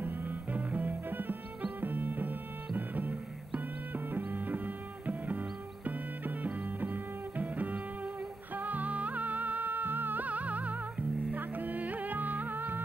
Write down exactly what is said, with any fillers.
(no speech)